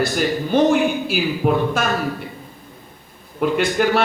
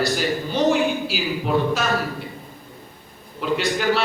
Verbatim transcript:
Es muy importante, porque es que, hermano,